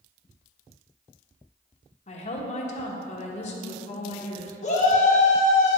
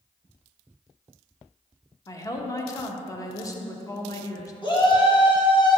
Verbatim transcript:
I held my tongue, but I listened with all my ears.